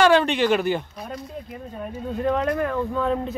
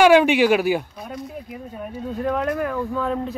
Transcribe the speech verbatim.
RMD क्या कर दिया? आरएमडी खेत में चला दिया दूसरे वाले में, उसमें आरएमडी